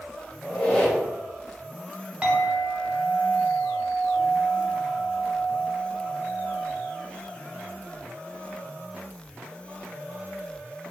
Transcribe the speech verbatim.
(no speech)